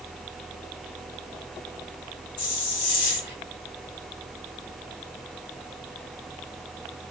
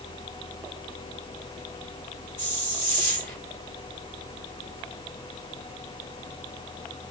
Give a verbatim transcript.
(no speech)